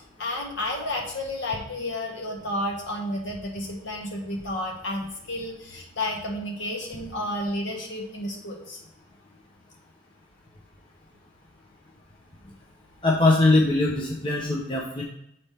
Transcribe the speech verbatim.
And I would actually like to hear your thoughts on whether the discipline should be taught as skill like communication or leadership in the schools. I personally believe discipline should definitely